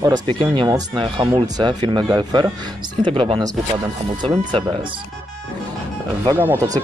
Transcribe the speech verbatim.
oraz piekielnie mocne hamulce firmy Gelfer zintegrowane z układem hamulcowym C B S. Waga motocykla